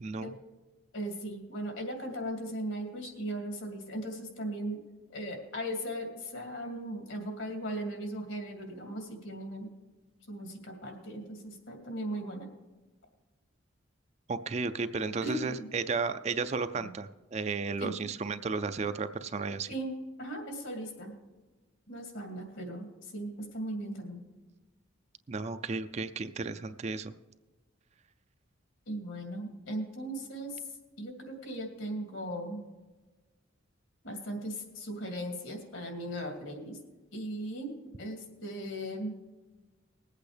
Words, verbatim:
No. Eh, eh, sí, bueno, ella cantaba antes en Nightwish y ahora es solista, entonces también eh, a esa, esa, mm, enfocada igual en el mismo género, digamos, y tienen su música aparte, entonces está también muy buena. Ok, ok, pero entonces es, ella, ella solo canta, eh, los Sí, instrumentos los hace otra persona y así. sí, ajá, es solista, no es banda, pero sí, está muy bien también. No, ok, ok, qué interesante eso. Y bueno, entonces yo creo que ya tengo bastantes sugerencias para mi nueva playlist. Y este,